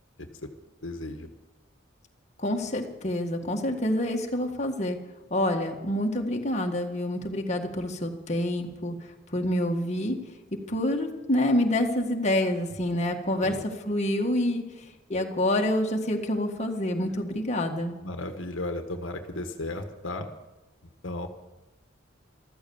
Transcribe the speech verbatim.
O que que você deseja? Com certeza, com certeza é isso que eu vou fazer. Olha, muito obrigada, viu? Muito obrigada pelo seu tempo, por me ouvir e por, né, me dar essas ideias, assim, né? A conversa fluiu e, e agora eu já sei o que eu vou fazer. Muito obrigada. Maravilha, olha, tomara que dê certo, tá? Então